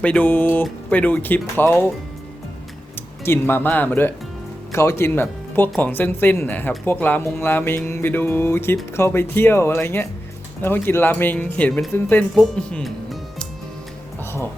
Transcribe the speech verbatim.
ไปดูไปดูคลิปเขากินมาม่ามาด้วยเขากินแบบพวกของเส้นๆนะครับพวกรามงราเมงไปดูคลิปเขาไปเที่ยวอะไรเงี้ยแล้วเขากินราเมงเห็นเป็นเส้นๆปุ๊บโอ้โห